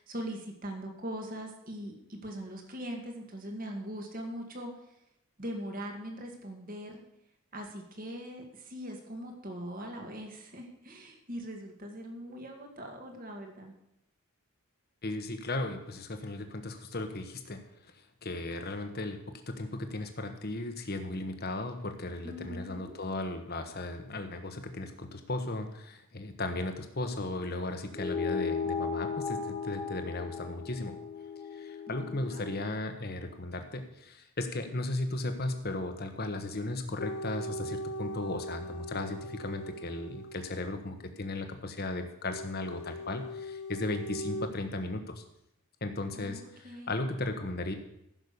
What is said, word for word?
solicitando cosas y, y pues son los clientes, entonces me angustia mucho demorarme en responder, así que sí, es como todo a la vez y resulta ser muy agotador, la verdad. Sí, sí, claro, y pues es que al final de cuentas justo lo que dijiste, que realmente el poquito tiempo que tienes para ti sí es muy limitado porque le terminas Ujú. dando todo al, o sea, al negocio que tienes con tu esposo, eh, también a tu esposo, y luego ahora sí que la vida de, de mamá pues te, te- te termina gustando muchísimo. Algo que me Total. gustaría eh, recomendarte es que no sé si tú sepas, pero tal cual las sesiones correctas hasta cierto punto, o sea, demostrada científicamente que el, que el cerebro como que tiene la capacidad de enfocarse en algo tal cual, es de veinticinco a treinta minutos. Entonces, Ok. algo que te recomendaría